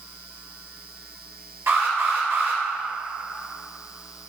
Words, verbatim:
(no speech)